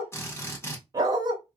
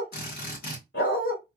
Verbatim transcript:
(no speech)